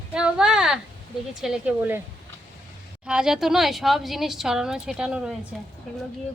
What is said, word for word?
বাবা দেখি ছেলেকে বলে সাজা তো নয়, সব জিনিস ছড়ানো ছেটানো রয়েছে, সেগুলো গিয়ে